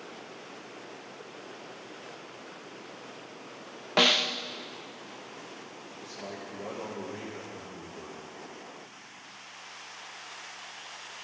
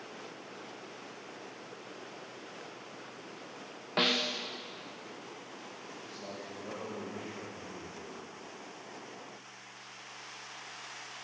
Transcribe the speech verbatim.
It's like what are we waiting for?